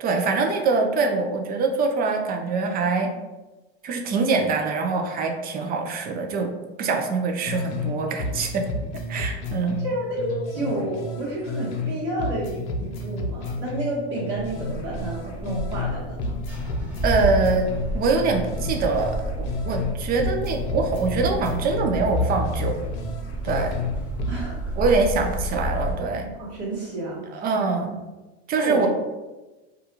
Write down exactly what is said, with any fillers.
对，反正那个对我我觉得做出来感觉还就是挺简单的，然后还挺好吃的，就不小心就会吃很多感觉。嗯。这样这个酒不是很必要的一一步吗？那那个饼干你怎么把它弄化掉的呢？呃，我有点不记得了。我觉得那我好，我觉得我好像真的没有放酒。对，我有点想不起来了。对，好神奇啊！嗯，就是我